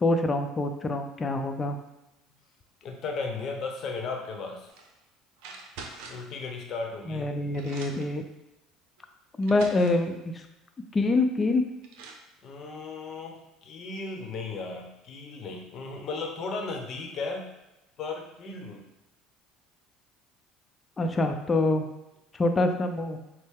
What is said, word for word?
सोच रहा हूँ सोच रहा हूँ क्या होगा। इतना टाइम नहीं है, दस सेकंड है आपके पास। उल्टी घड़ी स्टार्ट होगी। अरे अरे अरे मैं कील कील कील नहीं यार, कील नहीं, मतलब थोड़ा नजदीक है पर कील नहीं। अच्छा तो छोटा सा मुंह।